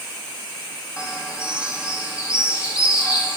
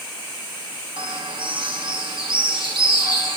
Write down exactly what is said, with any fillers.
(no speech)